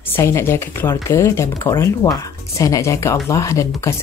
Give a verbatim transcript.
Saya nak jaga keluarga dan bukan orang luar. Saya nak jaga Allah dan bukan